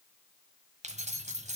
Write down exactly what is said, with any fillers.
(no speech)